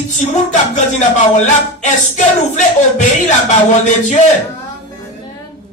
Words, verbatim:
Si moun kap grandi la parole là, est-ce que nous voulons obéir la parole de Dieu?